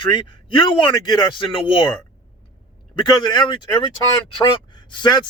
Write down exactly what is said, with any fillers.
country, you want to get us in the war. Because at every every time Trump said